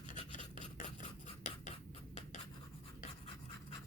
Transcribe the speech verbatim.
(no speech)